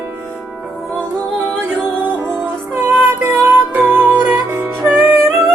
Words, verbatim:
(no speech)